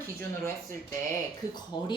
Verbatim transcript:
기준으로 했을 때 그 거리